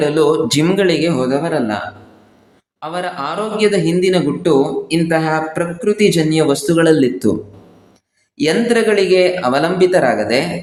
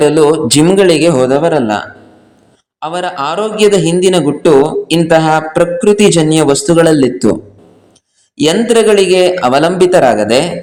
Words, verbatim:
ಮಾಡಲು ಜಿಮ್ಗಳಿಗೆ ಹೋದವರಲ್ಲ. ಅವರ ಆರೋಗ್ಯದ ಹಿಂದಿನ ಗುಟ್ಟು ಇಂತಹ ಪ್ರಕೃತಿಜನ್ಯ ವಸ್ತುಗಳಲ್ಲಿತ್ತು. ಯಂತ್ರಗಳಿಗೆ ಅವಲಂಬಿತರಾಗದೆ